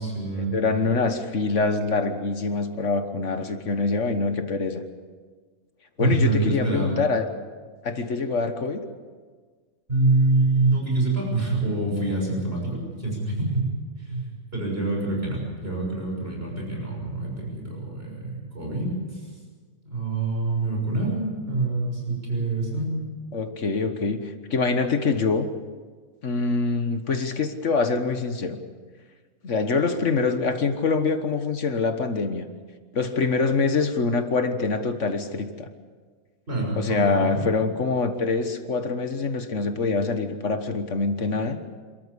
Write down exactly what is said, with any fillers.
Sí, eran unas filas larguísimas para vacunarse que uno decía, ay, no, qué pereza. Bueno, y yo te totalmente quería preguntar, esperado. ¿a, a ti te llegó a dar COVID? Mm, no que yo sepa, o fui asintomático, quién sabe. Pero yo creo que no. Yo creo por mi parte que no, no he tenido eh, COVID. Ah, me vacunaron, así que eso. Ok, ok. Porque imagínate que yo, mm, pues es que te voy a ser muy sincero. O sea, yo los primeros, aquí en Colombia, ¿cómo funcionó la pandemia? Los primeros meses fue una cuarentena total estricta. O Claro, sea, normal. fueron como tres, cuatro meses en los que no se podía salir para absolutamente nada.